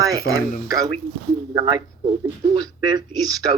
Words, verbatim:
I am going to Nigel because this is going